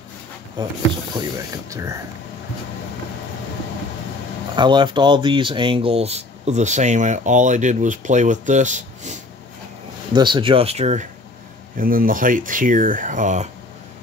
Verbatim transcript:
Oh, this will pull you back up there. I left all these angles the same. I, all I did was play with this, this adjuster, and then the height here. Uh,